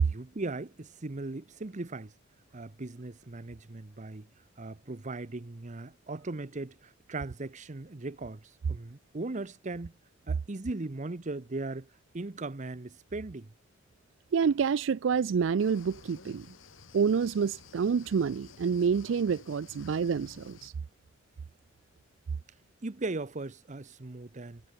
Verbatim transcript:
U P I is similarly simplifies uh, business management by uh, providing uh, automated transaction records. Um, owners can uh, easily monitor their income and spending. Yeah, and cash requires manual bookkeeping. Owners must count money and maintain records by themselves. U P I offers a smooth and